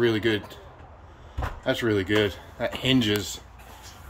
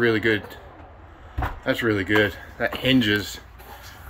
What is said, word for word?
Really good. That's really good. That hinges